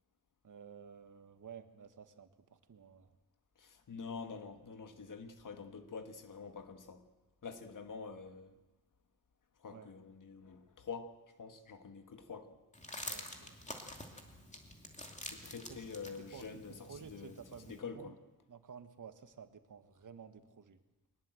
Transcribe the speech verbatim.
Euh, ouais, bah ça c'est un peu partout, hein. Non, non, non, non, non, j'ai des amis qui travaillent dans d'autres boîtes et c'est vraiment pas comme ça. Là, c'est vraiment, euh, je crois Ouais, qu'on est, on est trois, je pense. J'en connais que trois, quoi. ouais, c'est C'est très, c'est très c'est euh, quoi? C'est jeune, des sorti projets, tu sais, de, t'as pas sorti d'école, quoi. encore une fois, ça, ça dépend vraiment des projets.